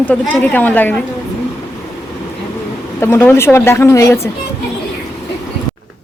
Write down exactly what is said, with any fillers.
তোদের থেকে কেমন লাগবে? তো মোটামুটি সবার দেখানো হয়ে গেছে।